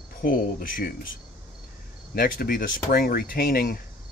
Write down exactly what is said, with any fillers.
pull the shoes. Next to be the spring retaining